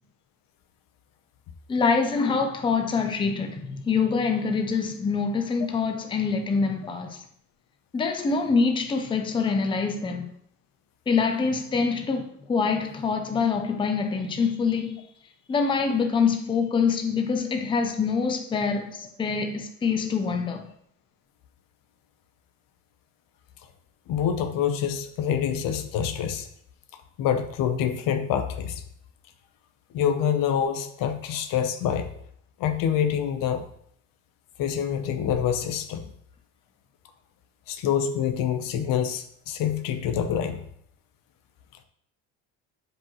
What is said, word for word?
lies in how thoughts are treated. Yoga encourages noticing thoughts and letting them pass. There's no need to fix or analyze them. Pilates tend to quiet thoughts by occupying attention fully. The mind becomes focused because it has no spare, spare space to wander. Both approaches reduces the stress, but through different pathways. Yoga lowers the stress by activating the physiologic nervous system. Slow breathing signals safety to the brain.